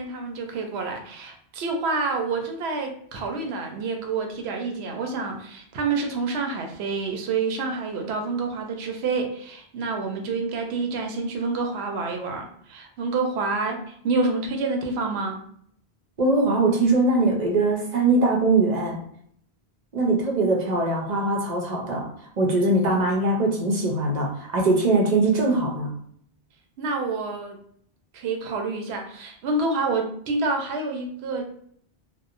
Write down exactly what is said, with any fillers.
他们就可以过来。计划我正在考虑呢，你也给我提点意见。我想他们是从上海飞，所以上海有到温哥华的直飞，那我们就应该第一站先去温哥华玩一玩。温哥华，你有什么推荐的地方吗？温哥华，我听说那里有一个三立大公园，那里特别的漂亮，花花草草的，我觉得你爸妈应该会挺喜欢的，而且现在天气正好呢。那我可以考虑一下。温哥华，我听到还有一个